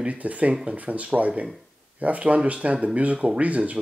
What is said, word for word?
You need to think when transcribing. You have to understand the musical reasons for